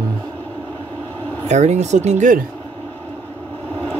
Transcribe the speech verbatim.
Everything is looking good.